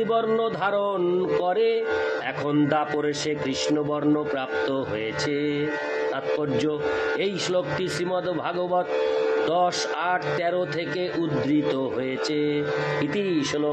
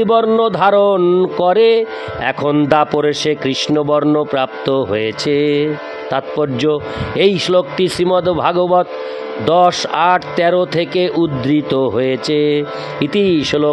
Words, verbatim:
বর্ণ ধারণ করে, এখন দাপরে সে কৃষ্ণবর্ণ প্রাপ্ত হয়েছে। তাৎপর্য, এই শ্লোকটি শ্রীমদ্ ভাগবত দশ আট তেরো থেকে উদ্ধৃত হয়েছে। ইতি শ্লোক।